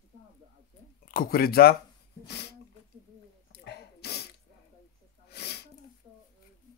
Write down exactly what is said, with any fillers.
Kukurydza.